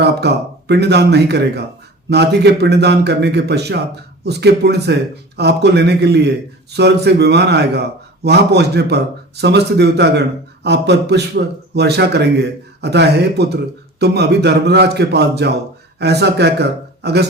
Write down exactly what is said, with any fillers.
आपका पिंडदान नहीं करेगा। नाती के पिंडदान करने के पश्चात उसके पुण्य से आपको लेने के लिए स्वर्ग से विमान आएगा। वहां पहुंचने पर समस्त देवतागण आप पर पुष्प वर्षा करेंगे। अतः हे पुत्र, तुम अभी धर्मराज के पास जाओ। ऐसा कहकर अगस्त